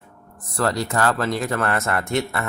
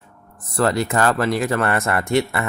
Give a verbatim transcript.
สวัสดีครับวันนี้ก็จะมาสาธิตอาหาร